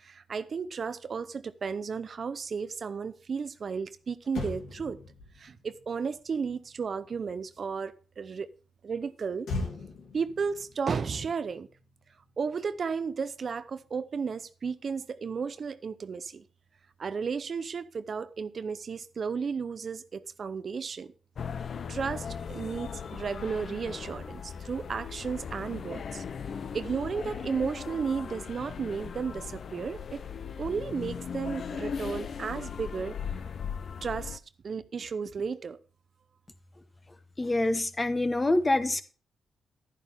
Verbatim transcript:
I think trust also depends on how safe someone feels while speaking their truth. If honesty leads to arguments or ri- ridicule, people stop sharing. Over the time, this lack of openness weakens the emotional intimacy. A relationship without intimacy slowly loses its foundation. Trust needs regular reassurance through actions and words. Ignoring that emotional need does not make them disappear, it only makes them return as bigger trust l- issues later. Yes, and you know that is